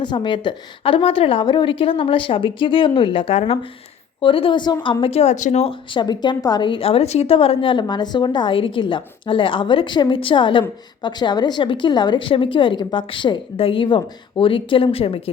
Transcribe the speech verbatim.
സമയത്ത്. അതുമാത്രമല്ല, അവരൊരിക്കലും നമ്മളെ ശപിക്കുകയൊന്നുമില്ല. കാരണം ഒരു ദിവസവും അമ്മയ്ക്കോ അച്ഛനോ ശപിക്കാൻ പറയി അവർ ചീത്ത പറഞ്ഞാലും മനസ്സുകൊണ്ടായിരിക്കില്ല അല്ലേ, അവർ ക്ഷമിച്ചാലും പക്ഷേ അവർ ശപിക്കില്ല, അവർ ക്ഷമിക്കുമായിരിക്കും. പക്ഷേ ദൈവം ഒരിക്കലും ക്ഷമിക്കില്ല.